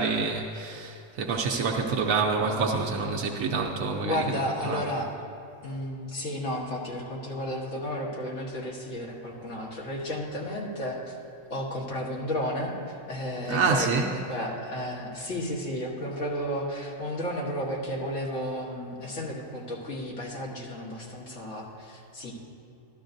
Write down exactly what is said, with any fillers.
e se conoscessi qualche fotogramma o qualcosa, ma se non ne sai più di tanto magari. Guarda, allora, mh, sì, no, infatti per quanto riguarda la fotocamera probabilmente dovresti chiedere a qualcun altro. Recentemente ho comprato un drone. eh, Ah, che sì? comunque, eh, sì, sì, sì, ho comprato un drone proprio perché volevo, essendo che appunto qui i paesaggi sono abbastanza, sì,